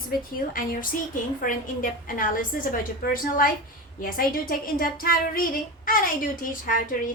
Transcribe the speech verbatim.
with you and you're seeking for an in-depth analysis about your personal life, yes, I do take in-depth tarot reading and I do teach how to read